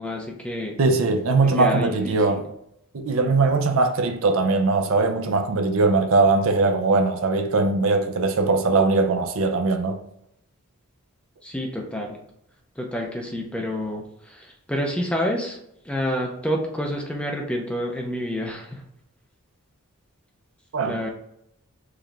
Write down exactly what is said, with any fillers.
así que, Sí, sí, es que mucho más queda difícil. competitivo. Y, y lo mismo, hay muchas más cripto también, ¿no? O sea, hoy es mucho más competitivo el mercado. Antes era como, bueno, o sea, Bitcoin medio que creció por ser la única conocida también, ¿no? Sí, total, total que sí, pero, pero sí, ¿sabes? Ah, top cosas que me arrepiento en mi vida. Bueno. La